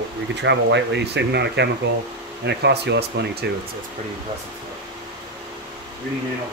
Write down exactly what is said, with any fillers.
You can travel lightly, same amount of chemical, and it costs you less money too. It's, it's pretty impressive stuff. three D nano